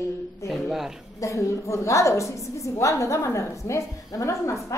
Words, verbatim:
del, del, del juzgado, o sigui, és igual, no demanes res més, demanes un espai.